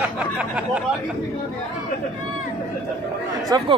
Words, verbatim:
सबको